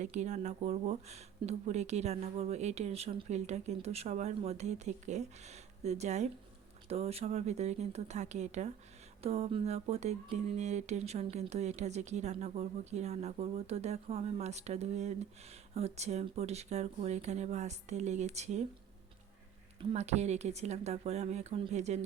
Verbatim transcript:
কি রান্না করব, দুপুরে কি রান্না করব, এই টেনশন ফিলটা কিন্তু সবার মধ্যেই থেকে যায়। তো সবার ভিতরে কিন্তু থাকে এটা। তো প্রত্যেক দিনের টেনশন কিন্তু এটা যে কি রান্না করব কি রান্না করব। তো দেখো আমি মাছটা ধুয়ে হচ্ছে পরিষ্কার করে এখানে ভাজতে লেগেছি, মাখিয়ে রেখেছিলাম। তারপরে আমি এখন ভেজে